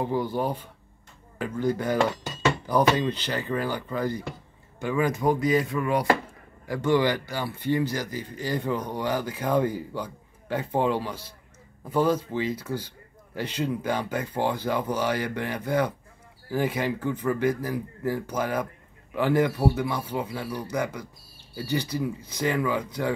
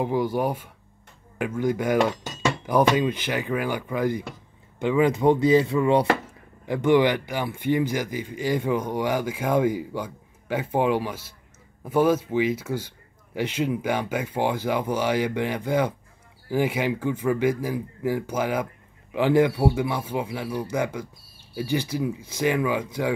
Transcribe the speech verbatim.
was off. Really bad, like the whole thing would shake around like crazy. But when I pulled the air filter off, it blew out um, fumes out the air filter or out the carby, like backfired almost. I thought that's weird because they shouldn't um, backfire, so I thought, oh yeah, burn out valve. And then it came good for a bit, and then, then it played up. But I never pulled the muffler off and had a look at that, but it just didn't sound right. So